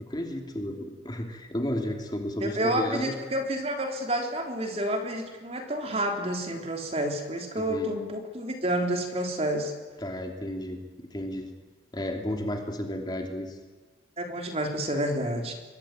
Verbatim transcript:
Acredito, eu, eu gosto de yakisoba, eu sou Eu, eu acredito, vegetariano. porque eu fiz na velocidade da luz, eu acredito que não é tão rápido assim o processo, por isso que eu estou um Uhum. pouco duvidando desse processo. Tá, entendi, entendi. É bom demais pra ser verdade, é isso. É bom demais para ser verdade.